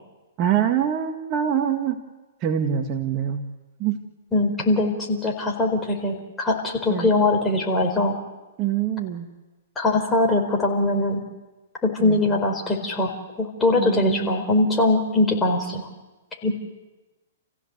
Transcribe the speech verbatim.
아. 재밌네요, 재밌네요. 음 근데 진짜 가사도 되게 가 저도 그 네. 영화를 되게 좋아해서 음. 가사를 보다 보면은 그 네. 분위기가 나서 되게 좋았고 노래도 되게 좋아요. 음. 엄청 인기 많았어요. 그